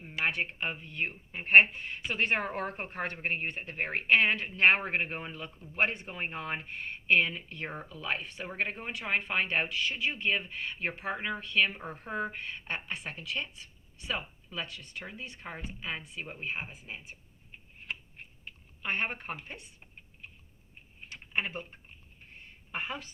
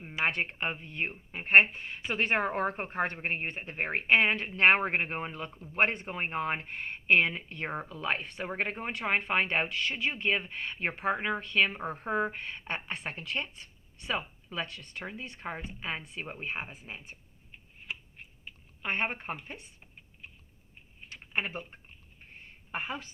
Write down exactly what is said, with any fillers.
Magic of You. Okay, so these are our oracle cards we're going to use at the very end. Now we're going to go and look what is going on in your life. So we're going to go and try and find out, should you give your partner, him or her, a, a second chance? So let's just turn these cards and see what we have as an answer. I have a compass and a book, a house